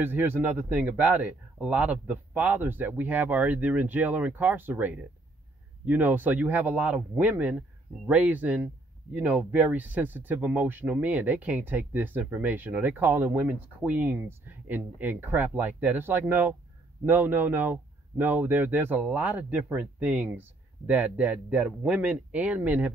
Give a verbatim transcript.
Here's, here's another thing about it. A lot of the fathers that we have are either in jail or incarcerated. You know, so you have a lot of women raising, you know, very sensitive, emotional men. They can't take this information, or they calling women's queens and, and crap like that. It's like, no, no, no, no, no. There, there's a lot of different things that, that, that women and men have